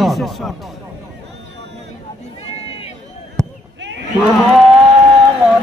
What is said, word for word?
shot.